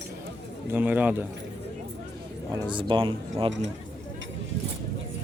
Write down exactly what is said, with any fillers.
Damy radę. Ale dzban ładny.